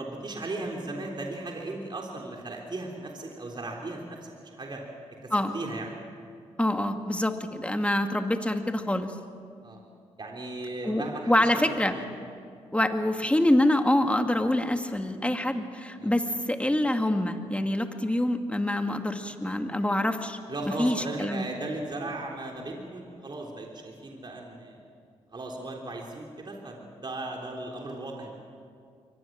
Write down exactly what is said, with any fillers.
ما ربيتيش عليها من زمان، ده دي حاجة أنتِ أصلًا اللي خلقتيها في نَفْسِك أو زرعتيها في نَفْسِك مش حاجة آه. اكتسبتيها يعني. آه، آه، بالضبط كده، ما اتربيتش على كده خالص. آه، يعني و مهما وعلى حصل فكرة و وفي حين إن أنا آه، أقدر أقول آسفة لأي حد، بس إلا هُم، يعني علاقتي بيهم ما ما أقدرش، ما ما باعرفش، اللي هو ما خلاص فيش فلازم الكلام ده. ده اللي اتزرع ما ما بينكم أنتم خلاص بقيتوا شايفين بقى إن خلاص هو أنتم عايزين كده، فده ده الأمر الواقع بقى.